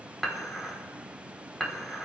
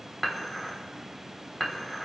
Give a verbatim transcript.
(no speech)